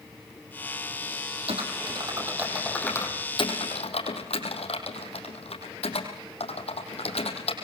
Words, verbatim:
(no speech)